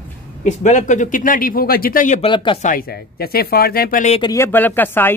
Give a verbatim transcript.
इस बल्ब का जो कितना डीप होगा, जितना ये बल्ब का साइज है। जैसे फॉर एग्जाम्पल एक ये बल्ब का साइज